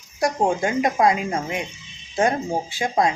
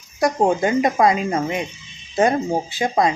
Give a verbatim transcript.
फक्त कोदंड पाणी नव्हे तर मोक्ष पाणी